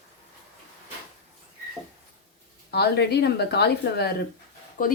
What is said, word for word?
already நம்ம cauliflower